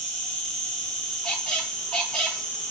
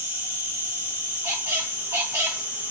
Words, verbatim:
(no speech)